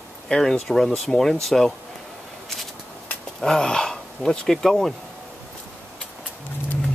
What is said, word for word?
errands to run this morning, so uh, let's get going.